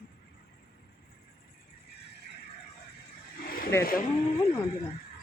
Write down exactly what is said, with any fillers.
Lihat, oh, nanti lah.